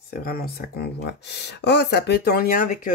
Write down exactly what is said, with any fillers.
C'est vraiment ça qu'on voit. Oh, ça peut être en lien avec